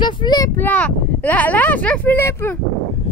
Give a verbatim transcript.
je flippe là. Là, là, je flippe.